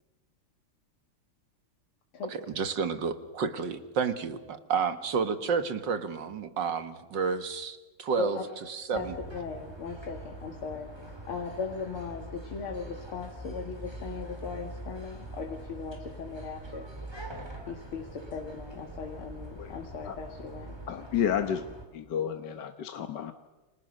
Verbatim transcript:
Okay, I'm just going to go quickly. Thank you. Um, so the church in Pergamum, um, verse twelve to seven. One second, I'm sorry. Uh, Brother Lamont, did you have a response to what he was saying regarding Smyrna, or did you want to come in after he speaks to Pergamum? I saw you unmute. I'm sorry, Pastor Lamont. Uh, yeah, I just you go and then I just come behind.